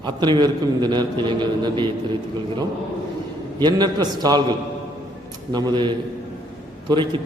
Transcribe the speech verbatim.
அத்தனை பேருக்கும் இந்த நேரத்தில் எங்கள் நன்றியை தெரிவித்துக் கொள்கிறோம். எண்ணற்ற ஸ்டால்கள் நமது துறைக்கு